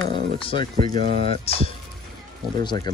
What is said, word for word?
Uh, looks like we got, well, there's like a